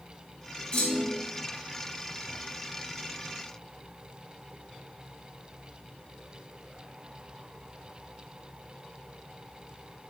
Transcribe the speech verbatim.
(no speech)